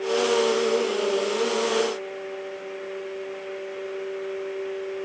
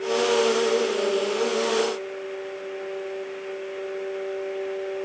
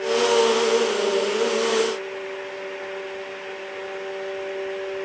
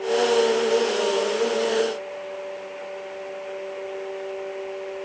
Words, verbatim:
(no speech)